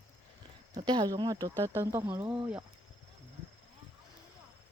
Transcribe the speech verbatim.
nó cái hào giống là tụt tơ tơ con hồ lô vậy